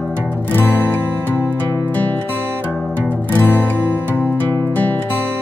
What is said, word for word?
(no speech)